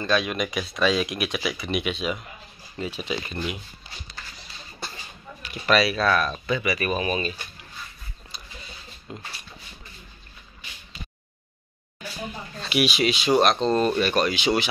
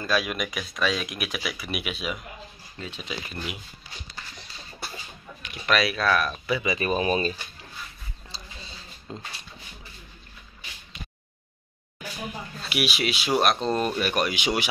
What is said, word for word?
kayune guys, tray iki nggih cethek geni guys ya. Nggih cethek geni. Iki prai kabeh berarti wong-wong iki. Ki isu-isu aku ya kok isu